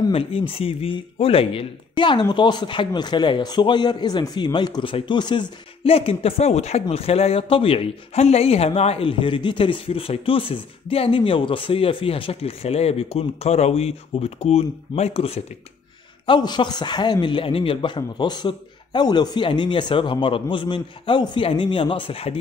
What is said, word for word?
اما الام سي في قليل. يعني متوسط حجم الخلايا صغير، اذا في مايكروسيتوسيس، لكن تفاوت حجم الخلايا طبيعي. هنلاقيها مع الهيريديتاري سفيروسيتوسيس، دي انيميا وراثيه فيها شكل الخلايا بيكون كروي وبتكون مايكروسيتيك. او شخص حامل لانيميا البحر المتوسط، او لو في انيميا سببها مرض مزمن، او في انيميا نقص الحديد